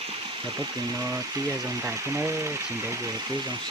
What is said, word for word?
là bất kỳ nó tí dòng đại cái nó chỉ để về tí dòng